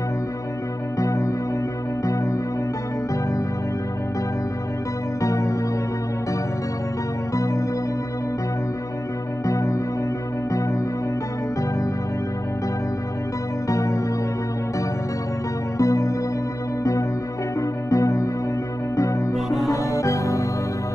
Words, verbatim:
(no speech)